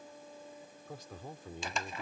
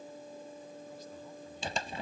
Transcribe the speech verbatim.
Across the hall from you.